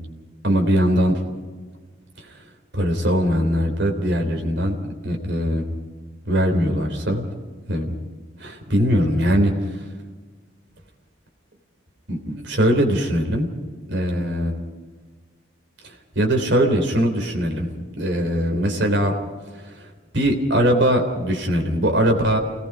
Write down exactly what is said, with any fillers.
Ama bir yandan parası olmayanlar da diğerlerinden e, e, vermiyorlarsa e, bilmiyorum yani. Şöyle düşünelim e, ya da şöyle şunu düşünelim e, mesela bir araba düşünelim, bu araba